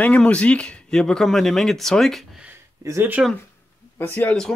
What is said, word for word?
Menge Musik, hier bekommt man eine Menge Zeug. Ihr seht schon, was hier alles rum